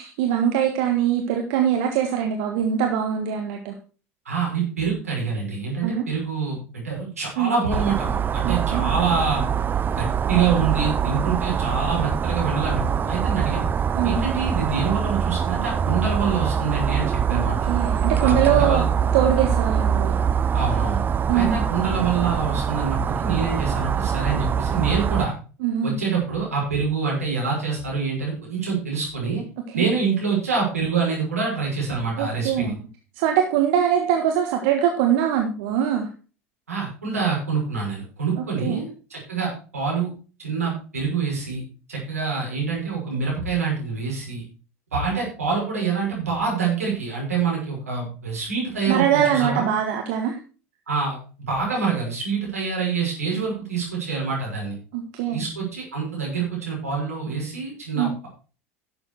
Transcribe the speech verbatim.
ఈ వంకాయ కానీ, ఈ పెరుగు కానీ ఎలా చేశారండి బాబు ఇంత బావుంది అన్నట్టు? ఆ! నేను పెరుగుతో అడిగానండి. ఏంటంటే హుహు. పెరుగు పెట్టారు. హ్మ్. చాలా బావుందమాట. అంటే ఓకే. చాలా గట్టిగా ఉంది. తింటుంటే చాలా మెత్తగా వినలేక అయితే నేనడిగాను. హుహు. ఏంటండి ఇది దేనివల్ల వచ్చొస్తుందంటే, ఆ కుండల వల్ల వస్తుందండి అని చెప్పారమాట. ఓకే. అంటే ఆ కుండలో కుండల వల్ల తోడు వేసేవాళ్ళనమాట. అవునవును. అయితే హ్మ్. కుండల వల్ల అలా వస్తుందన్నప్పటికి నేనేం చేశానంటే, సరే అని చెప్పేసి నేను కూడా హుహు. వచ్చేటప్పుడు ఆ పెరుగు అంటే ఎలా చేస్తారు ఏంటని కొంచెం తెలుసుకొని, ఓకే. నేను ఇంట్లో వచ్చి ఆ పెరుగు అనేది కూడా ట్రై చేశానన్నమాట ఆ ఓకే. రెసిపీని. సో, అంటే కుండ అనేది దాని కోసం సెపరేట్‌గా కొన్నావా నువ్వు? ఆ! కుండ కొనుక్కున్నాను నేను. కొనుక్కొని ఓకే. చక్కగా పాలు, చిన్న పెరుగు వేసి, చక్కగా ఏంటంటే ఒక మిరపకాయ లాంటిది వేసి, ప అంటే పాలు కూడా ఎలా అంటే బా దగ్గరికి అంటే మనకి ఒక స్వీట్ తయారవుతుంది మరగాలనమాట చూసారా? బాగా అట్లనా? ఆ! బాగా మరగాలి. స్వీట్ తయారయ్యే స్టేజ్ వరకు తీసుకొచ్చేయాలమాట దాన్ని. ఓకే. తీసుకొచ్చి అంత దగ్గరకొచ్చిన పాల్లో వేసి చిన్న హ్మ్. ప